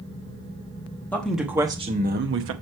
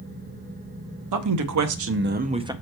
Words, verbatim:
Stopping to question them, we found